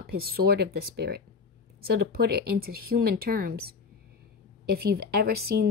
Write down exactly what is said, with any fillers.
his sword of the Spirit. So to put it into human terms, if you've ever seen